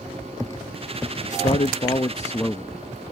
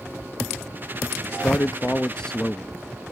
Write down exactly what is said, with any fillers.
Started forward slowly.